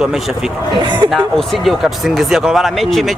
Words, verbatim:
Wameshafika. Na usije ukatusingizia kwa maana mechi